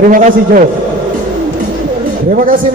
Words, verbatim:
Terima kasih, Jo. Terima kasih.